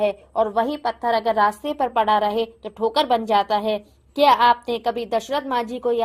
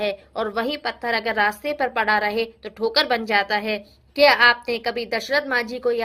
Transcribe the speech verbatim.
है और वही पत्थर अगर रास्ते पर पड़ा रहे तो ठोकर बन जाता है। क्या आपने कभी दशरथ मांझी को